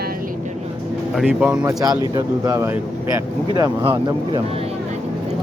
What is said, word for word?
અઢી પાઉન્ડમાં ચાર લીટર દૂધ આવે. પેક મૂકી દે, હા અંદર મૂકી દે.